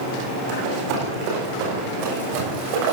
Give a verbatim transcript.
(no speech)